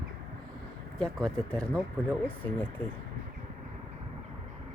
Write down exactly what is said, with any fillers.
Дякувати Тернополю, ось він який.